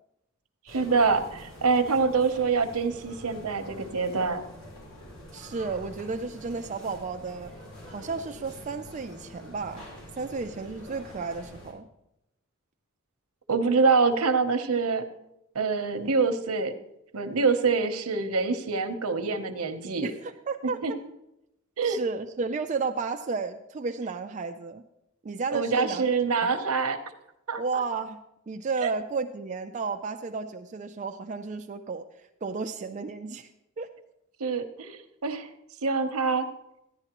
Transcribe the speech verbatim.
是的，哎，他们都说要珍惜现在这个阶段。是，我觉得就是真的小宝宝的，好像是说三岁以前吧，三岁以前就是最可爱的时候。我不知道，我看到的是，呃，六岁，不，六岁是人嫌狗厌的年纪。是是，六岁到八岁，特别是男孩子。你家的我们家是男孩是男孩。哇，你这过几年到八岁到九岁的时候，好像就是说狗狗都闲的年纪。是，哎，希望他